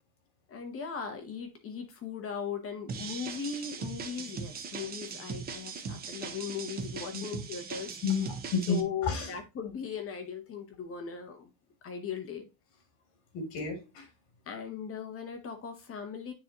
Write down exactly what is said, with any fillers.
And yeah, eat eat food out and movie movies. Yes, movies. I, I have started loving movies, watching in theaters. So that would be an ideal thing to do on a ideal day. Okay. And uh, when I talk of family,